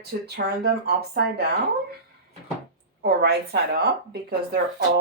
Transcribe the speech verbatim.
to turn them upside down or right side up because they're all